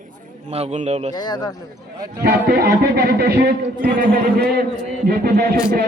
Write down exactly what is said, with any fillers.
मागून लावलं.